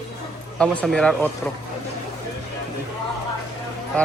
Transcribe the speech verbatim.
Vamos a mirar otro.